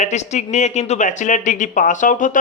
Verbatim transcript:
statistic নিয়ে কিন্তু bachelor degree pass out হতে